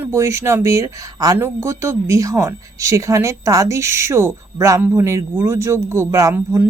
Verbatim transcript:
বৈষ্ণবের আনুগত্য বিহন, সেখানে তাদৃশ্য ব্রাহ্মণের গুরুযোগ্য ব্রাহ্মণ